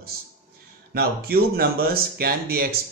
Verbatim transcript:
Now cube numbers can be expressed